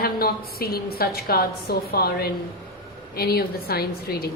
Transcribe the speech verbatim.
I have not seen such cards so far in any of the science reading.